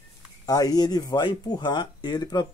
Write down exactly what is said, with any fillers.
aí ele vai empurrar ele para